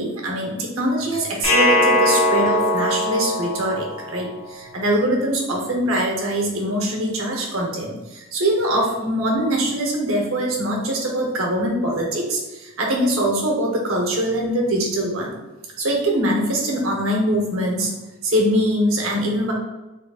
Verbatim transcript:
I mean, technology has accelerated the spread of nationalist rhetoric, right? And algorithms often prioritize emotionally charged content. So, you know, of modern nationalism, therefore, is not just about government politics. I think it's also about the cultural and the digital one. So, it can manifest in online movements, say memes, and even